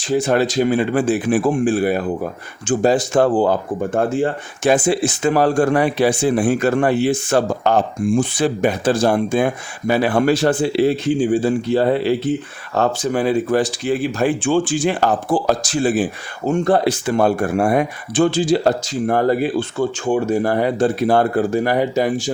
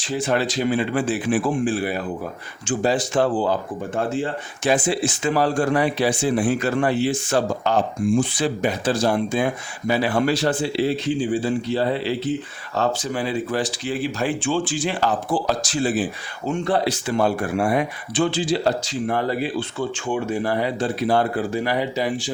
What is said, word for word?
छः साढ़े छः मिनट में देखने को मिल गया होगा। जो बेस्ट था वो आपको बता दिया, कैसे इस्तेमाल करना है कैसे नहीं करना ये सब आप मुझसे बेहतर जानते हैं। मैंने हमेशा से एक ही निवेदन किया है, एक ही आपसे मैंने रिक्वेस्ट की है कि भाई जो चीज़ें आपको अच्छी लगें उनका इस्तेमाल करना है, जो चीज़ें अच्छी ना लगे उसको छोड़ देना है, दरकिनार कर देना है। टेंशन